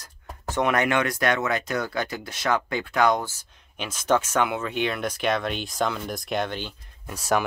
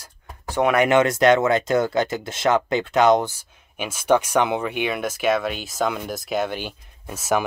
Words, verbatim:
So when I noticed that, what I took, I took the shop paper towels and stuck some over here in this cavity, some in this cavity, and some